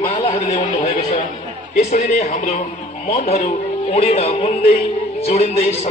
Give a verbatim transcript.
मालाहरूले उड्नु भएको छ। यसरी नै हाम्रो मनहरू उडेर उड्दै जोडिँदै